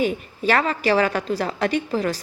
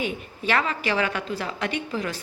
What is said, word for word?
या वाक्यावर आता तुझा अधिक भरोसा